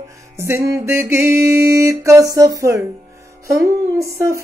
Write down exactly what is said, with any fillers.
जिंदगी का सफर हम सफर